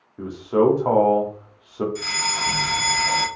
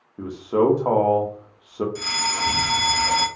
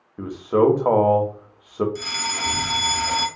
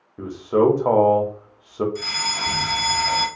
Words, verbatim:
He was so tall, so